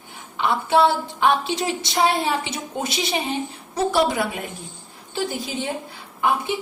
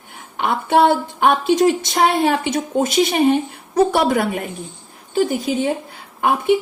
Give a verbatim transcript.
आपका आपकी जो इच्छाएं हैं, आपकी जो कोशिशें हैं, वो कब रंग लाएंगी? तो देखिए डियर, आपकी